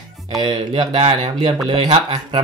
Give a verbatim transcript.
เออเลือกได้นะครับเลื่อนไปเลยครับอ่ะ